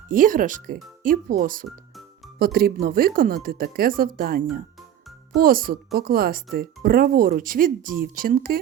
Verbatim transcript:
іграшки і посуд. Потрібно виконати таке завдання. Посуд покласти праворуч від дівчинки,